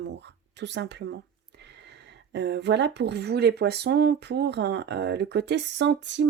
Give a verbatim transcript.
l'amour, tout simplement. Euh, voilà pour vous les poissons, pour euh, le côté sentiment.